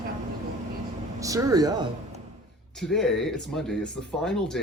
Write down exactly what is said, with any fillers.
Sure, yeah. Today, it's Monday, it's the final day